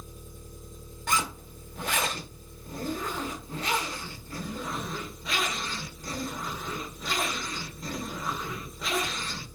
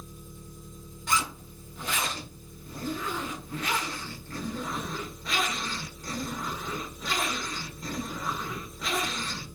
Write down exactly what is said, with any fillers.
(no speech)